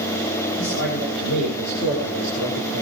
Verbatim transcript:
This argument to me is still a historical